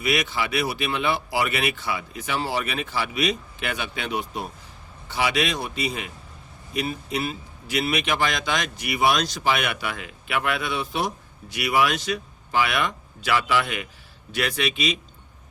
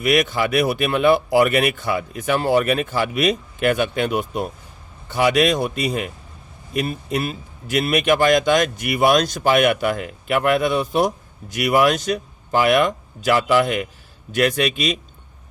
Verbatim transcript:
वे खादें होती है मतलब ऑर्गेनिक खाद, इसे हम ऑर्गेनिक खाद भी कह सकते हैं दोस्तों। खादें होती हैं इन इन जिनमें क्या पाया जाता है, जीवांश पाया जाता है। क्या पाया जाता है दोस्तों, जीवांश पाया जाता है। जैसे कि